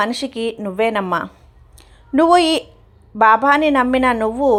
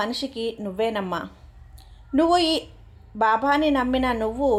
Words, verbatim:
మనిషికి నువ్వేనమ్మా. నువ్వు ఈ బాబాని నమ్మిన నువ్వు